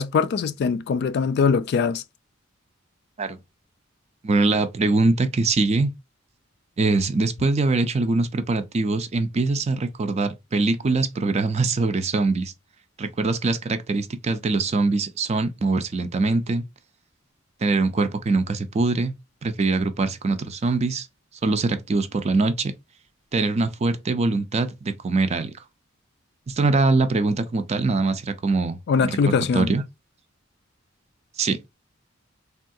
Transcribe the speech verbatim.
puertas estén completamente bloqueadas. Claro. Bueno, la pregunta que sigue es, después de haber hecho algunos preparativos, empiezas a recordar películas, programas sobre zombies. Recuerdas que las características de los zombies son moverse lentamente, tener un cuerpo que nunca se pudre, preferir agruparse con otros zombies, solo ser activos por la noche, tener una fuerte voluntad de comer algo. Esto no era la pregunta como tal, nada más era como Una un explicación. recordatorio. Sí,